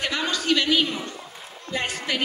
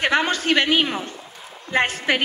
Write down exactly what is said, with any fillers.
que vamos y venimos, la experiencia